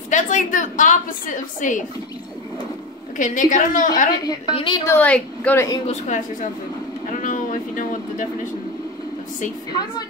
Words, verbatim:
That's like the opposite of safe. Okay, Nick, I don't know. I don't. You need to like go to English class or something. I don't know if you know what the definition of safe is. How do I